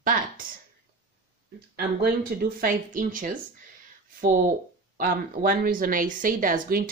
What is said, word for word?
but I'm going to do five inches for um one reason. I said I was going